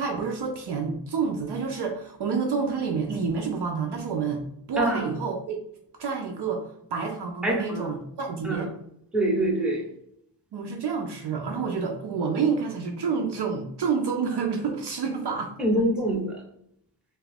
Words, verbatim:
它也不是说甜粽子，它就是我们那个粽子，它里面里面是不放糖，但是我们剥开以嗯，后会蘸一个白糖的那种白糖，蛋碟，嗯，对对对，我们是这样吃。然后我觉得我们应该才是正正正宗的吃法。正宗粽子。